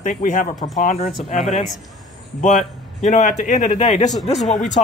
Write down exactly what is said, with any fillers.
I think we have a preponderance of evidence, but you know, at the end of the day, this is this is what we talk.